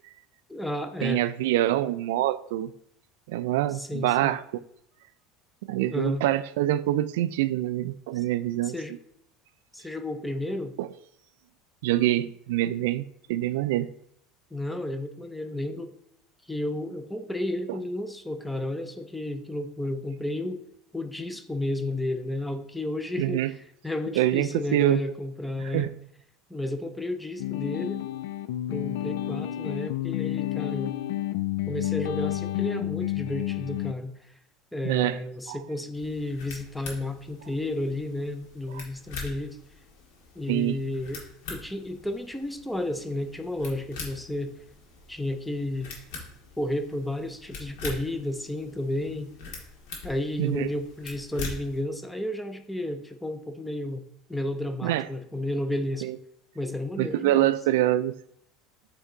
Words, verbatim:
Ah, Tem é. avião, moto, é uma Sim, sim. barco. Aí o jogo Aham. para de fazer um pouco de sentido na minha, na minha visão, assim. Você, você jogou o primeiro? Joguei primeiro bem, achei bem maneiro. Não, ele é muito maneiro. Lembro que eu, eu comprei ele quando ele lançou, cara. Olha só que, que loucura. Eu comprei o, o disco mesmo dele, né? Algo que hoje Uhum. é muito Hoje é difícil, né, galera, impossível. comprar. É. Mas eu comprei o disco dele pro Play quatro na época e aí, cara, eu comecei a jogar assim porque ele era muito divertido, cara. É, É, você conseguir visitar o mapa inteiro ali, né, do, dos Estados Unidos. sim. E, e, tinha, e também tinha uma história, assim, né, que tinha uma lógica, que você tinha que correr por vários tipos de corrida, assim, também. Aí envolvia um Uhum. pouco de história de vingança. Aí eu já acho que ficou um pouco meio melodramático, né, É, ficou meio novelesco. sim. Mas era Muito maneiro. Velozes e Furiosos.